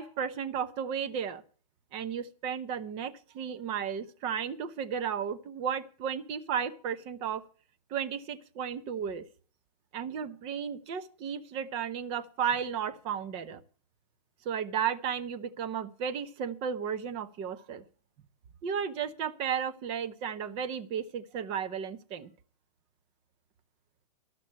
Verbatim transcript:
percent of the way there, and you spend the next three miles trying to figure out what twenty-five percent of twenty-six point two is. And your brain just keeps returning a file not found error. So at that time, you become a very simple version of yourself. You are just a pair of legs and a very basic survival instinct.